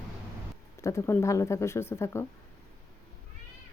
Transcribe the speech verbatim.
ততক্ষণ ভালো থাকো, সুস্থ থাকো।